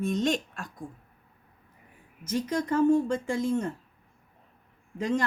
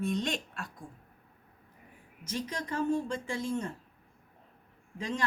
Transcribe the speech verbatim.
milik aku. Jika kamu bertelinga, dengar